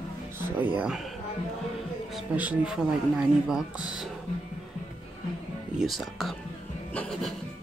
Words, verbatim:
So yeah, especially for like ninety bucks, you suck.